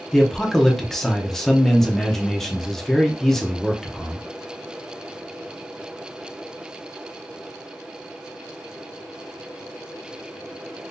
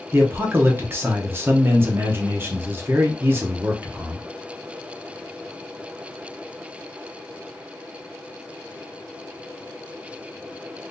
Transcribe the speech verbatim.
The apocalyptic side of some men's imaginations is very easily worked upon.